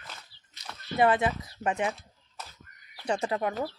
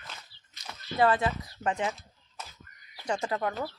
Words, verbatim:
যাওয়া যাক বাজার, যতটা পারবো